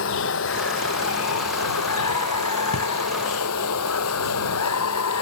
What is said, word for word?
(no speech)